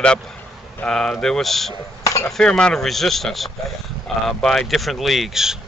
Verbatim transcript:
up, uh, there was a fair amount of resistance uh, by different leagues.